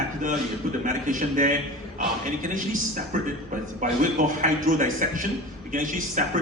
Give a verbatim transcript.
You put the medication there, um, and you can actually separate it by, by what we call hydrodissection. You can actually separate